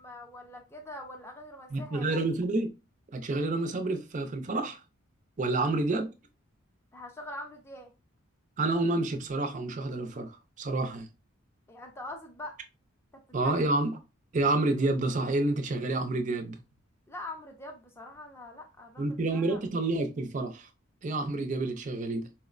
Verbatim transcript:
ما ولا كده ولا اغاني رومانسيه هتشغلي رامي حزينه. صبري؟ هتشغلي رامي صبري في في الفرح ولا عمرو دياب؟ هشغل عمرو دياب. انا اقوم امشي بصراحه ومش هحضر الفرح بصراحه يعني. يعني انت قاصد بقى، انت اه يا بتتكلم. عم، ايه عمرو دياب ده؟ صح، ايه اللي انت تشغليه عمرو دياب ده؟ لا عمرو دياب بصراحه، انا لا، انت الراجل لو ده. مراتي طلقك في الفرح، ايه عمرو دياب اللي تشغليه ده؟